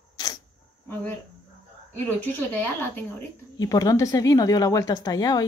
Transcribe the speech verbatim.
A ver, y los chuchos de allá la tengo ahorita. ¿Y por dónde se vino? Dio la vuelta hasta allá.